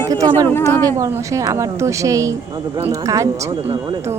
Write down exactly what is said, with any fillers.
তো আবার উঠতে হবে বরমশাই, আবার তো সেই কাজ, তো